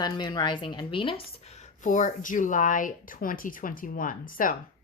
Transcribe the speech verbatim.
Sun, Moon, Rising, and Venus for July twenty twenty-one. So